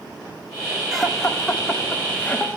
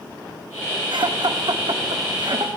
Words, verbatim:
(no speech)